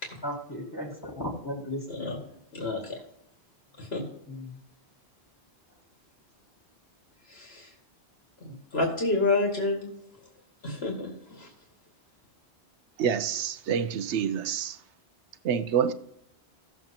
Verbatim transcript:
Okay, thanks so much for listening. Uh, okay. Back to you, Roger. Yes, thank you, Jesus. Thank you.